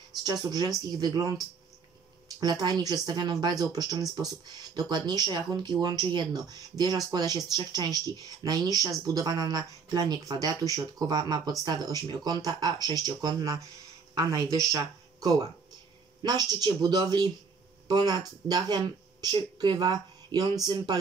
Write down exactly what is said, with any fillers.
z czasów rzymskich wygląd latarni przedstawiono w bardzo uproszczony sposób. Dokładniejsze rachunki łączy jedno. Wieża składa się z trzech części. Najniższa, zbudowana na planie kwadratu środkowa, ma podstawę ośmiokąta, a sześciokątna, a najwyższa koła. Na szczycie budowli, ponad dachem przykrywającym